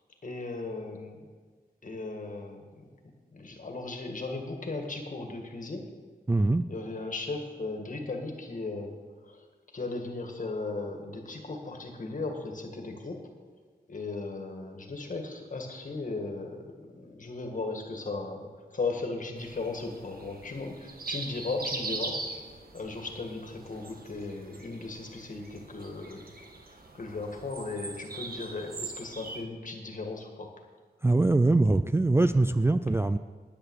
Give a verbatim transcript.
Et, euh, et euh, j- alors j'ai- j'avais booké un petit cours de cuisine. Mhm. Il y avait un chef euh, britannique qui, euh, qui allait venir faire euh, des petits cours particuliers. En fait, c'était des groupes. Et euh, je me suis ins- inscrit. Et, euh, je vais voir est-ce que ça, ça va faire une petite différence ou pas. Donc, tu me, tu me diras, tu me diras. Un jour, je t'inviterai pour goûter une de ces spécialités que, que je vais apprendre et tu peux me dire est-ce que ça fait une petite différence ou pas. Ah ouais, ouais, bah ok. Ouais, je me souviens, t'avais ramené.